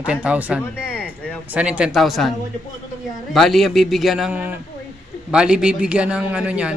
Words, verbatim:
ten thousand. Saan yung ten thousand? Bali, bibigyan ng, bali, bibigyan ng ano niyan,